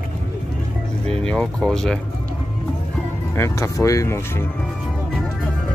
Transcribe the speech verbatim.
Vegno cose. É, cá foi, mon filho.